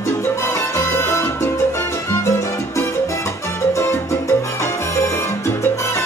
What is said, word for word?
(no speech)